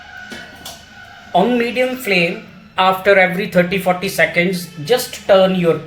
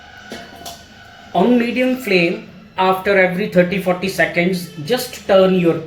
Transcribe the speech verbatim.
On medium flame, after every thirty to forty seconds, just turn your